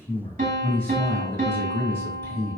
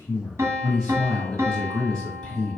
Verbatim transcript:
Humor. When he smiled, it was a grimace of pain.